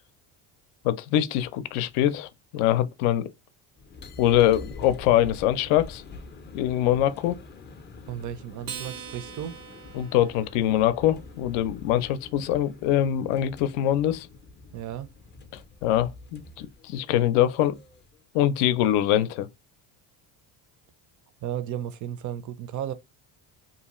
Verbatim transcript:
Hat richtig gut gespielt. Er hat man, wurde Opfer eines Anschlags gegen Monaco. Von welchem Anschlag sprichst du? Und Dortmund gegen Monaco, wo der Mannschaftsbus an, ähm, angegriffen worden ist. Ja. Ja, ich kenne ihn davon. Und Diego Llorente. Ja, die haben auf jeden Fall einen guten Kader.